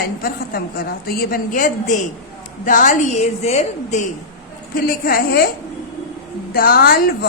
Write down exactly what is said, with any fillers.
Line पर खत्म करा, तो ये बन गया दे, दाल ये जेर दे। फिर लिखा है दाल